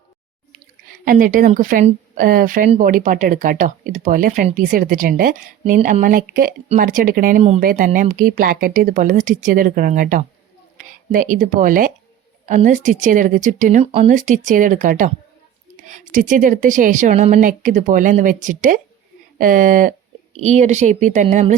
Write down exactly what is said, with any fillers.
എന്നിട്ട് നമുക്ക് front front body part എടുക്കാം കേട്ടോ. ഇതുപോലെ ഫ്രണ്ട് പീസ് എടുത്തിട്ടുണ്ട്. നെക്ക് മറിച്ചെടുക്കുന്നതിന് മുമ്പേ തന്നെ നമുക്ക് ഈ പ്ലാക്കറ്റ് ഇതുപോലെ ഒന്ന് സ്റ്റിച്ച് ചെയ്തെടുക്കണം കേട്ടോ. ഇതുപോലെ ഒന്ന് സ്റ്റിച്ച് ചെയ്തെടുക്കുക, ചുറ്റിനും ഒന്ന് സ്റ്റിച്ച് ചെയ്തെടുക്കാം കേട്ടോ. സ്റ്റിച്ച് ചെയ്തെടുത്ത ശേഷമാണ് നമ്മൾ നെക്ക് ഇതുപോലെ ഒന്ന് വെച്ചിട്ട് ഈ ഒരു ഷേപ്പിൽ തന്നെ നമ്മൾ